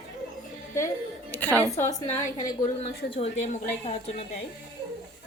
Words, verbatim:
এখানে সস না, এখানে গরুর মাংস ঝোল দিয়ে মোগলাই খাওয়ার জন্য দেয়।